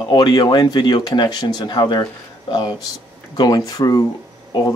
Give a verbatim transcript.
audio and video connections and how they're uh, going through